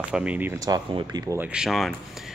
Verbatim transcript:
I mean, even talking with people like Sean,